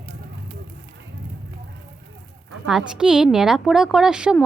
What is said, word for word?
আজকে ন্যাড়া পোড়া করার সময়